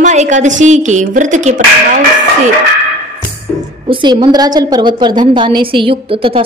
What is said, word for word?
माँ एकादशी के व्रत के प्रभाव से उसे मंदराचल पर्वत पर धन धान्य से युक्त तथा